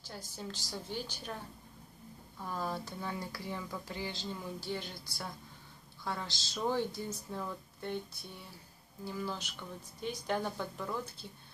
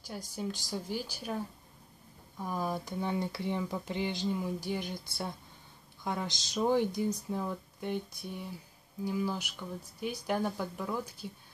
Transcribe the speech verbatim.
Сейчас семь часов вечера. А, тональный крем по-прежнему держится хорошо. Единственное, вот эти немножко вот здесь, да, на подбородке